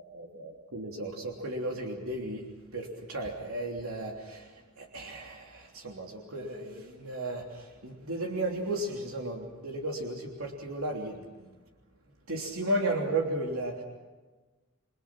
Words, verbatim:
Quelle sono, sono quelle cose che devi, per, cioè è il, è, insomma sono quelle, in, in determinati posti ci sono delle cose così particolari che testimoniano proprio il